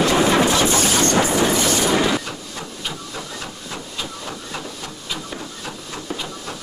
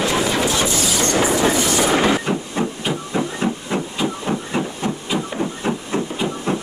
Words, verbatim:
(no speech)